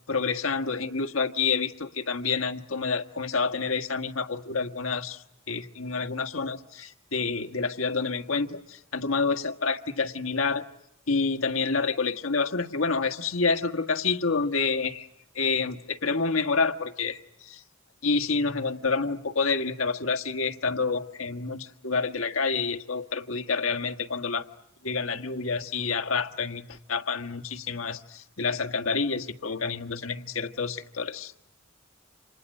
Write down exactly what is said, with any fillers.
progresando. Incluso aquí he visto que también han comenzado a tener esa misma postura algunas, eh, en algunas zonas de, de la ciudad donde me encuentro. Han tomado esa práctica similar y también la recolección de basuras, que bueno, eso sí ya es otro casito donde eh, esperemos mejorar, porque y si nos encontramos un poco débiles, la basura sigue estando en muchos lugares de la calle y eso perjudica realmente cuando la, llegan las lluvias y arrastran y tapan muchísimas de las alcantarillas y provocan inundaciones en ciertos sectores.